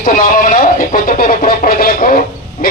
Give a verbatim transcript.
నామమున ఈ పొద్దుటూరు పుర ప్రజలకు